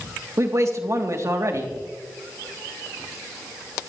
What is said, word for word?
We've wasted one wish already.